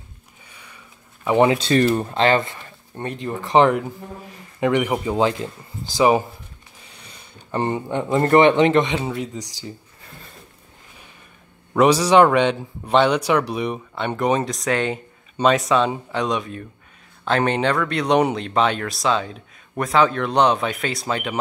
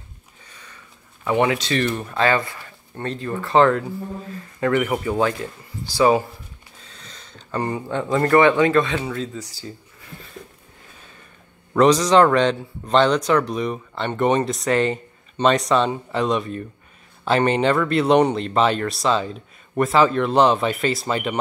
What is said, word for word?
I wanted to, I have made you a card, and I really hope you'll like it. So, um, uh, let me go ahead, let me go ahead and read this to you. Roses are red, violets are blue. I'm going to say, my son, I love you. I may never be lonely by your side. Without your love, I face my demise.